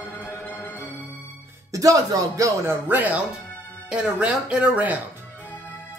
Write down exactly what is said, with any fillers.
The dogs are all going around and around and around.